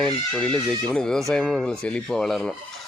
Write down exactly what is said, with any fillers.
தொழிலை ஜெயிக்கணும், விவசாயமும் இதில் செழிப்பாக வளரணும்.